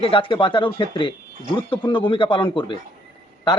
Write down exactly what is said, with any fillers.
গাছকে বাঁচানোর ক্ষেত্রে গুরুত্বপূর্ণ ভূমিকা পালন করবে। তার